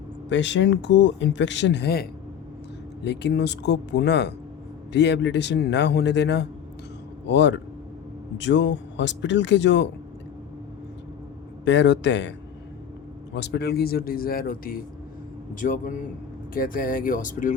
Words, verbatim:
patient को infection है लेकिन उसको पुनः रिहेबिलिटेशन ना होने देना और जो हॉस्पिटल के जो पैर होते हैं, हॉस्पिटल की जो डिज़ायर होती है, जो अपन कहते हैं कि हॉस्पिटल